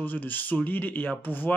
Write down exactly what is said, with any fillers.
de solide et à pouvoir